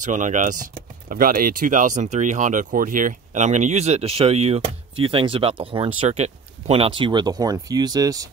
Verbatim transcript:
What's going on, guys? I've got a two thousand three Honda Accord here, and I'm going to use it to show you a few things about the horn circuit, point out to you where the horn fuse is,